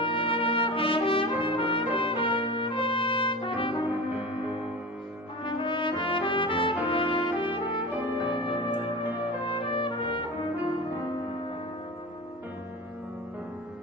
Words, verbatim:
(no speech)